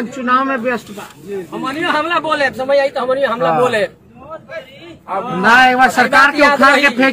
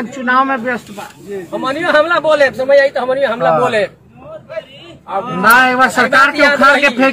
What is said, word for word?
चुनाव में व्यस्त बा। हमनियो हमला बोले समय आई तो हमनियो हमला बोले। अब ना एक बार सरकार के उखाड़ के फेंक